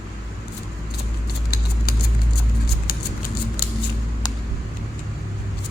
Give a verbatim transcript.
(no speech)